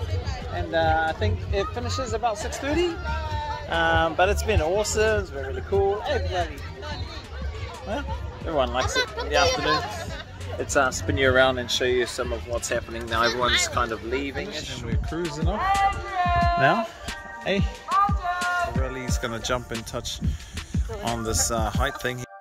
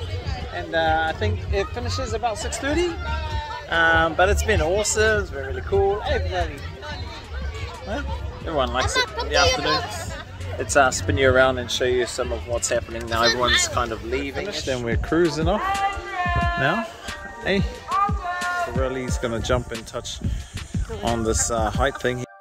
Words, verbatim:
and uh, I think it finishes about six thirty. Um, but it's been awesome. It's been really cool. Everybody, huh? Everyone likes it in the afternoon. Let's uh, spin you around and show you some of what's happening now. Everyone's kind of leaving, and we're cruising off now. Hey, Corelli's gonna jump and touch on this uh, height thing.